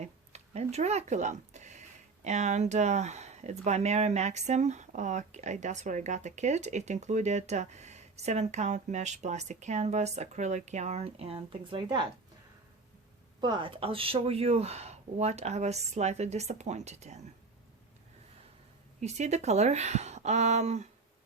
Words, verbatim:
and Dracula. And uh, it's by Mary Maxim. Uh, I, that's where I got the kit. It included uh, seven count mesh plastic canvas, acrylic yarn, and things like that. But I'll show you what I was slightly disappointed in. You see the color? Um,